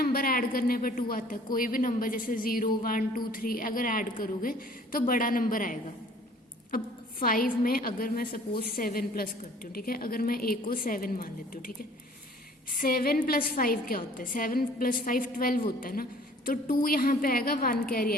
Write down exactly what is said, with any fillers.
Number add करने पर to आता है, कोई भी नंबर जैसे जीरो वन टू थ्री अगर ऐड करोगे तो बड़ा नंबर आएगा। अब फाइव में अगर मैं सपोज सेवन प्लस करती हूँ, ठीक है, अगर मैं ए को सेवन मान लेती हूँ, ठीक है, सेवन प्लस फाइव क्या होता है, सेवन प्लस फाइव ट्वेल्व होता है ना, तो टू यहाँ पे आएगा, वन कैरी